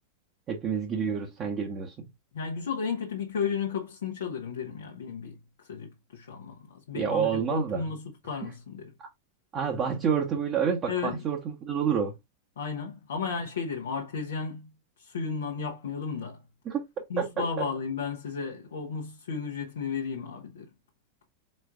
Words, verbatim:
Hepimiz giriyoruz, sen girmiyorsun. Yani güzel olur. En kötü bir köylünün kapısını çalarım derim ya. Benim bir kısaca bir duş almam lazım. Ya Bey o bana bir olmaz da. hortumla su tutar mısın derim. Aa, bahçe hortumuyla. Evet bak, Evet. bahçe hortumu falan olur o. Aynen. Ama yani şey derim. Artezyen suyundan yapmayalım da. Musluğa bağlayayım. Ben size o mus suyun ücretini vereyim abi derim.